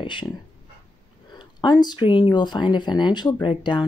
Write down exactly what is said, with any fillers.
On screen, you will find a financial breakdown